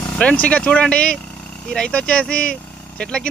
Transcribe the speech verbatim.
friends ఇక చూడండి ఈ రైతు వచ్చేసి చెట్ల